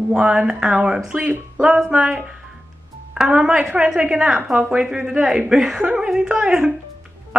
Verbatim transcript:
one hour of sleep last night, and I might try and take a nap halfway through the day because I'm really tired.